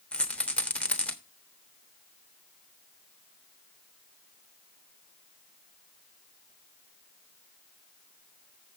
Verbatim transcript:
(no speech)